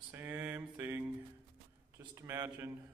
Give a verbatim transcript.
Same thing. Just imagine